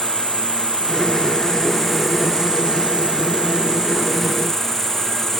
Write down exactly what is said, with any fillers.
(no speech)